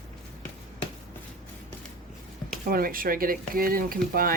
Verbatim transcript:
I want to make sure I get it good and combined.